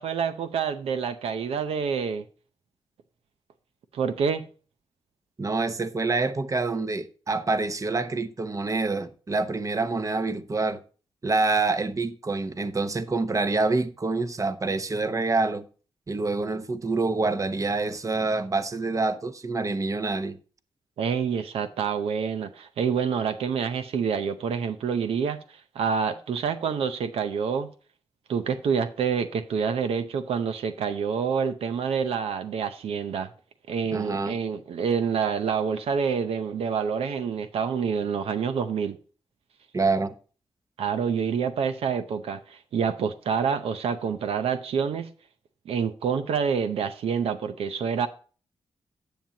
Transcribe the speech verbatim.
Fue la época de la caída de... ¿Por qué? No, esa fue la época donde apareció la criptomoneda, la primera moneda virtual, la, el Bitcoin. Entonces compraría Bitcoins a precio de regalo y luego en el futuro guardaría esas bases de datos y me haría millonario. Ey, esa está buena. Ey, bueno, ahora que me das esa idea, yo por ejemplo iría a, tú sabes cuando se cayó, tú que estudiaste, que estudias derecho, cuando se cayó el tema de la, de Hacienda en, Ajá. en, en la, la bolsa de, de, de valores en Estados Unidos en los años dos mil. Claro. Claro, yo iría para esa época y apostara, o sea, comprar acciones en contra de, de Hacienda, porque eso era